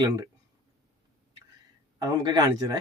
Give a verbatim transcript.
ഉണ്ട്. അത് നമുക്ക് കാണിച്ചു തരാം.